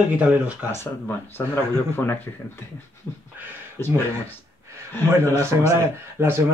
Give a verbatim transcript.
Quítale los cascos. Bueno, Sandra Bullock fue un accidente. Esperemos. Bueno, la semana, la semana